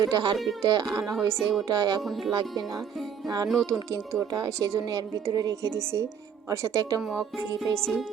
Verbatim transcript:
ওটা হারপিকটা আনা হয়েছে, ওটা এখন লাগবে না, নতুন কিন্তু ওটা, সেই জন্য এর ভিতরে রেখে দিছি। ওর সাথে একটা মগ ফ্রি পেয়েছি।